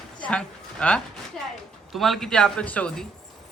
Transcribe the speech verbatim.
सांग. हा तुम्हाला किती अपेक्षा होती?